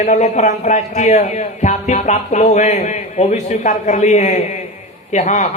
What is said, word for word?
चैनलों पर अंतर्राष्ट्रीय ख्याति प्राप्त लोग हैं वो भी स्वीकार कर लिए हैं कि हाँ